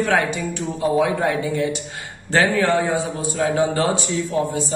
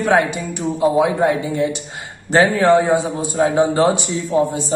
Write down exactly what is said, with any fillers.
writing to avoid writing it. Then here you are supposed to write down the chief officer.